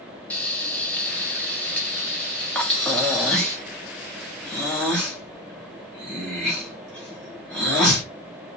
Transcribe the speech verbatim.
(no speech)